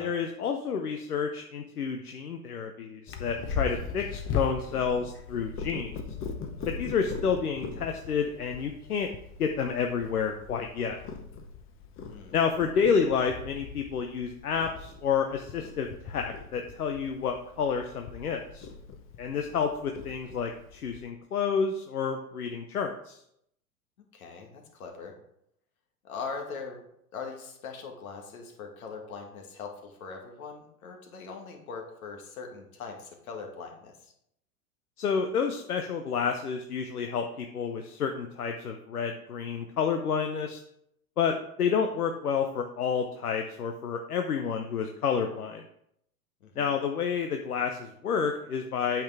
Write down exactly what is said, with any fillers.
There is also research into gene therapies that try to fix bone cells through genes, but these are still being tested and you can't get them everywhere quite yet. Now, for daily life, many people use apps or assistive tech that tell you what color something is, and this helps with things like choosing clothes or reading charts. Okay, that's clever. Are there are these special glasses for color blindness helpful for everyone, or do they only work for certain types of color blindness? So those special glasses usually help people with certain types of red-green color blindness, but they don't work well for all types or for everyone who is colorblind. Mm-hmm. Now, the way the glasses work is by